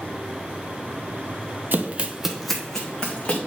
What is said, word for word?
(no speech)